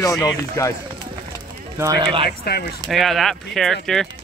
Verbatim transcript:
don't know these guys. No, next time we should. I got that character.